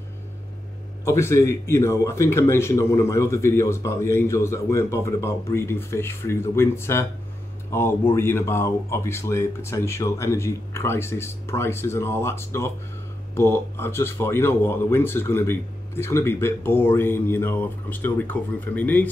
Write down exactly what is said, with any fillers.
Obviously, you know, I think I mentioned on one of my other videos about the angels that I weren't bothered about breeding fish through the winter, or worrying about, obviously, potential energy crisis prices and all that stuff. But I've just thought, you know what, the winter's going to be, it's going to be a bit boring, you know, I'm still recovering from my knee